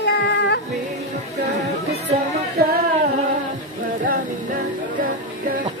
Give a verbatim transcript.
Kasama ka, marami na ka